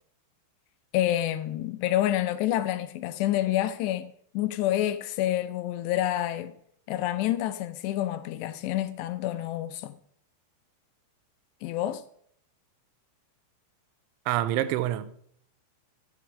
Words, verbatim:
Eh, pero bueno, en lo que es la planificación del viaje, mucho Excel, Google Drive, herramientas en sí como aplicaciones tanto no uso. ¿Y vos? Ah, mirá qué bueno.